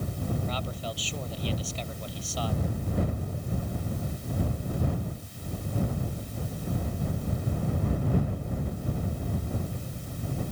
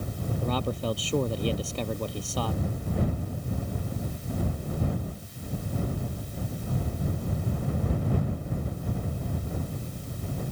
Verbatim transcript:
Robert felt sure that he had discovered what he sought.